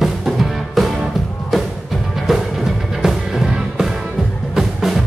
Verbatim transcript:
(no speech)